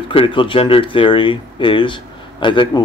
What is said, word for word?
critical gender theory is, I think